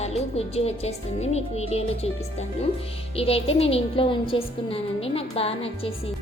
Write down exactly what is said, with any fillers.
చాలు గుజ్జు వచ్చేస్తుంది. మీకు వీడియోలో చూపిస్తాను. ఇదైతే నేను ఇంట్లో ఉంచేసుకున్నానండి, నాకు బాగా నచ్చేసింది.